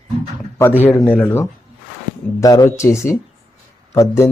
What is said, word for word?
పదిహేడు నెలలు, ధర వచ్చేసి పద్దెనిమిది